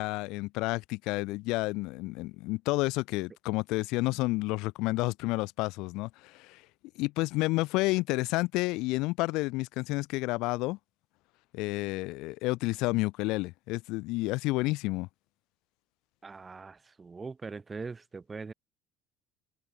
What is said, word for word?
en práctica, ya en, en- en todo eso que, como te decía, no son los recomendados primeros pasos, ¿no? Y pues me, me fue interesante y en un par de mis canciones que he grabado eh, he utilizado mi ukelele. Es- y ha sido buenísimo. Ah, súper, entonces usted puede